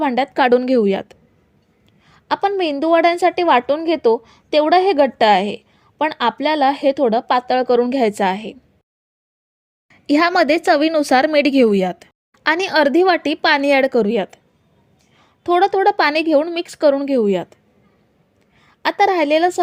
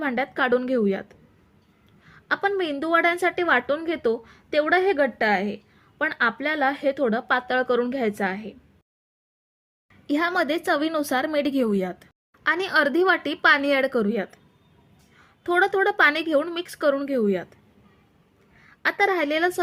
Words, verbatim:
भांड्यात काढून घेऊयात. आपण मेंदूवड्यांसाठी वाटून घेतो तेवढं हे घट्ट आहे, पण आपल्याला हे थोडं पातळ करून घ्यायचं आहे. ह्यामध्ये चवीनुसार मीठ घेऊयात आणि अर्धी वाटी पाणी ॲड करूयात. थोडं थोडं पाणी घेऊन मिक्स करून घेऊयात. आता राहिलेलं